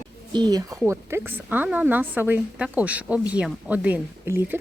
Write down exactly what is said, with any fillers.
І Hot Tex ананасовий, також об'єм один літр.